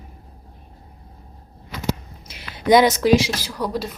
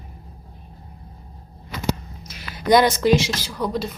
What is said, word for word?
Зараз, скоріше всього, буде